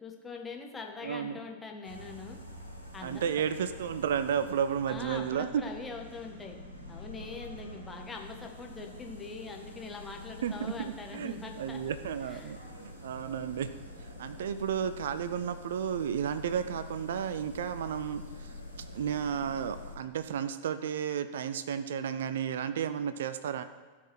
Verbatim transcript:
చూసుకోండి అని సరదాగా అంటూ ఉంటాను నేను. అంటే ఏడిపిస్తూ ఉంటారండి అప్పుడప్పుడు మధ్య మధ్యలో అవి అవుతూ ఉంటాయి. అవునే అందుకు బాగా అమ్మ సపోర్ట్ దొరికింది అందుకని ఇలా మాట్లాడతావు అంటారు అనమాట. అవునండి. అంటే ఇప్పుడు ఖాళీగా ఉన్నప్పుడు ఇలాంటివే కాకుండా ఇంకా మనం అంటే ఫ్రెండ్స్ తోటి టైం స్పెండ్ చేయడం కానీ ఇలాంటివి ఏమన్నా చేస్తారా?